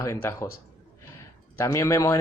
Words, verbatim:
ventajosa. También vemos en